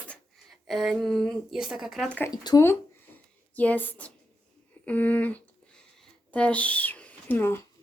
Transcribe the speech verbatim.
jest, jest taka kratka i tu jest mm, też, no,